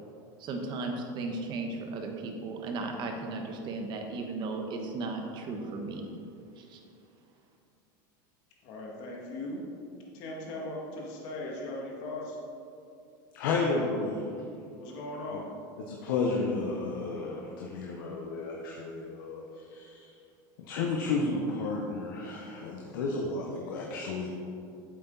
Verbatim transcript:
sometimes things change for other people, and I, I can understand that even though it's not true for me. All right, thank you. Tim Tim, welcome to the stage. You have any thoughts? How you doing, brother? What's going on? It's a pleasure to uh, to meet a brother, actually. Uh, in terms of choosing a partner, there's a lot that actually